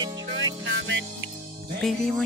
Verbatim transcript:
Baby,